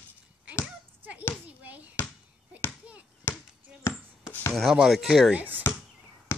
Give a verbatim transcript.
I know it's the easy way, but you can't use dribbles. And how about a carry?